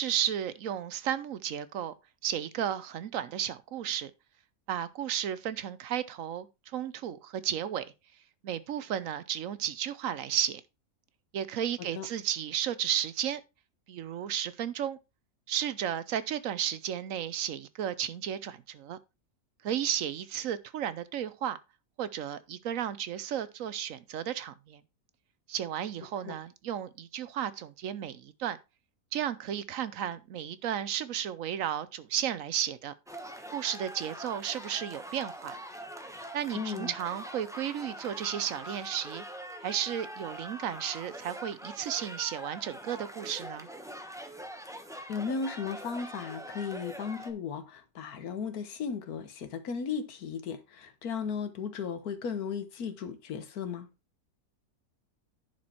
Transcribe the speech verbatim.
试试用三幕结构写一个很短的小故事，把故事分成开头、冲突和结尾，每部分呢只用几句话来写。也可以给好的，自己设置时间，比如十分钟，试着在这段时间内写一个情节转折。可以写一次突然的对话，或者一个让角色做选择的场面。写完以不错。后呢，用一句话总结每一段，这样可以看看每一段是不是围绕主线来写的，故事的节奏是不是有变化。那你平嗯，常会规律做这些小练习，还是有灵感时才会一次性写完整个的故事呢？有没有什么方法可以帮助我把人物的性格写得更立体一点？这样呢，读者会更容易记住角色吗？